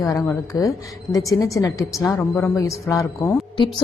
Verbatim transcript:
வரவங்களுக்கு இந்த சின்ன சின்ன டிப்ஸ்லாம் ரொம்ப ரொம்ப யூஸ்ஃபுல்லாக இருக்கும். டிப்ஸ்